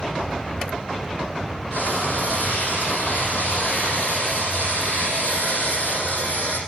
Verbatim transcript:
(no speech)